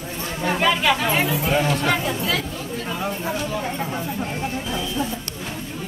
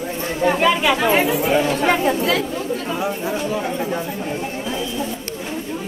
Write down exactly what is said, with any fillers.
Gel gel. Gel gel.